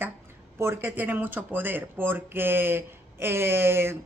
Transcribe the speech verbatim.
¿Por qué tiene mucho poder? Porque eh,